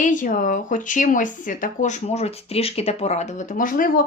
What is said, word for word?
хоч чимось також можуть трішки де порадувати. Можливо,